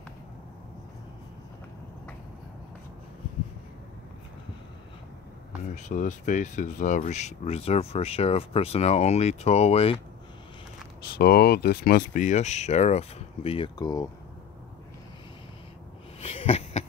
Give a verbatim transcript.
Right, so this space is uh, res reserved for sheriff personnel only, tollway. So this must be a sheriff vehicle.